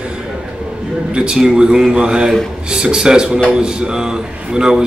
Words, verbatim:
The team with whom I had success when I was uh, when I was